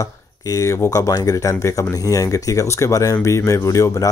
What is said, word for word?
कि वो कब आएंगे, रिटर्न पे कब नहीं आएंगे, ठीक है। उसके बारे में भी मैं वीडियो बना